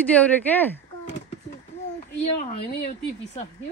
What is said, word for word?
देउरे के यो हैन यो ती पिस